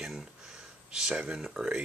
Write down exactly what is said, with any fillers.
in seven or eight